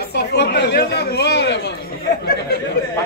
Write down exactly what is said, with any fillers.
Só Fortaleza agora, mano.